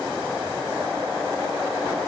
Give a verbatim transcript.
(no speech)